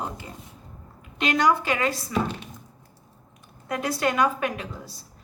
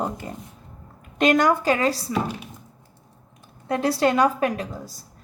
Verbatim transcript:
Okay. Ten of charisma. That is ten of pentacles.